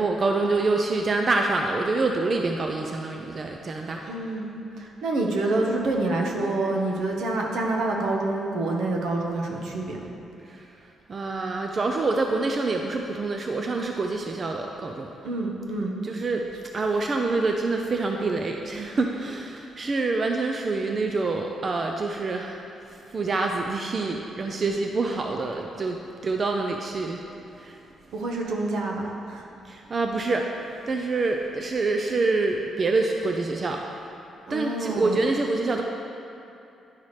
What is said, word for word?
我高中就又去加拿大上了，我就又读了一遍高一，相当于在加拿大。嗯，那你觉得就是对你来说，你觉得加拿加拿大的高中、国内的高中有什么区别？呃，主要是我在国内上的也不是普通的，是我上的是国际学校的高中。嗯嗯，就是啊，我上的那个真的非常避雷，是完全属于那种呃，就是富家子弟，然后学习不好的就丢到那里去。不会是中家吧？啊、呃，不是，但是是是别的国际学校，但是我觉得那些国际学校都。